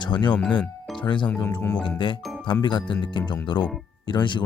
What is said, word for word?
전혀 없는 선인상병 종목인데 담비 같은 느낌 정도로 이런 식으로